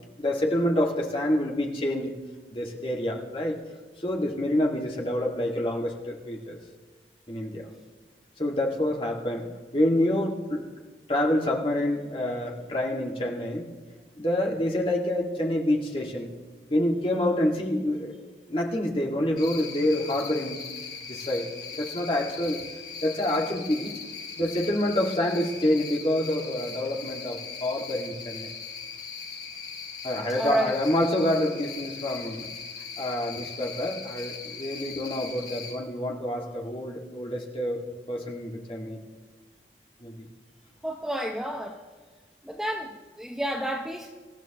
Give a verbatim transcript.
the settlement of the sand will be changed this area, right? So this Marina beaches are developed like the longest beaches in India. So that's what happened when you travel submarine uh, train in Chennai. The they said like a Chennai beach station. When you came out and see, nothing is there. Only road is there, harbor in this side. That's not actual. That's an actual beach. The settlement of sand is changed because of uh, development of harbor in Chennai. I, I All got, right. I'm also got this news from uh, newspaper. I really don't know about that one. You want to ask the old oldest uh, person in the Chennai, maybe. Oh my god. But then, yeah, that piece.